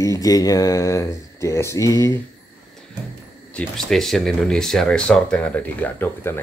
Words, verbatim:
I G-nya D S I, Jeep Station Indonesia Resort yang ada di Gadok. Kita naik